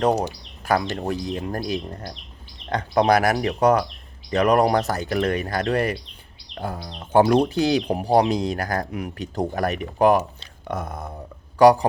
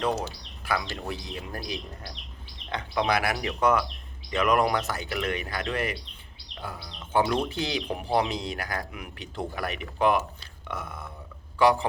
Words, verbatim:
โดดทำเป็น โอ อี เอ็ม นั่นเองนะครับอ่ะประมาณนั้นเดี๋ยวก็เดี๋ยวเราลองมาใส่กันเลยนะฮะด้วยความรู้ที่ผมพอมีนะฮะผิดถูกอะไรเดี๋ยวก็ก็